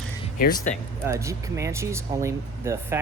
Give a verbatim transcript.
Here's the thing, uh, Jeep Comanches, only the fact